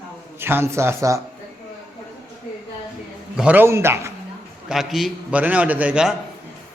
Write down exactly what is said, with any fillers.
छानसा असा घरौंडा. काकी बरं नाही वाटत आहे का?